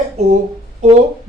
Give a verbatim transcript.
O, O